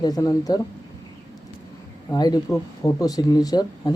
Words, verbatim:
त्याच्यानंतर I D proof, photo, signature आणि